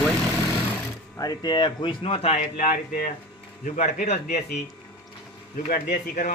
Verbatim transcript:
આ રીતે ઘૂસ ન થાય એટલે આ રીતે જુગાડ કર્યો જ દેશી જુગાડ દેશી કરવા